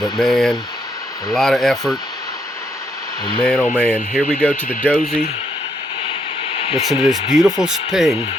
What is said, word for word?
But man, a lot of effort. And man, oh man, here we go to the dozy. Listen to this beautiful ping.